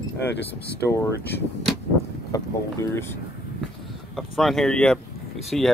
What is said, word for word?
Uh, just some storage, cup holders. Up front here, you have you see you have